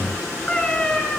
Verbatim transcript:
(no speech)